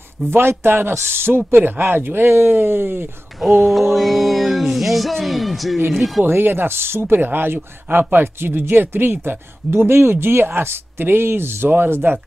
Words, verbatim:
vai estar na Super Rádio. Ei! Oi, Oi gente! gente! Eli Correia na Super Rádio a partir do dia trinta, do meio-dia às três horas da